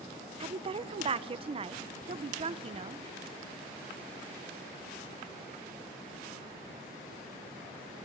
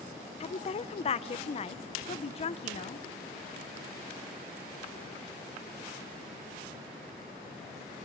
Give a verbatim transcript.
Had you better come back here tonight? You'll be drunk, you know.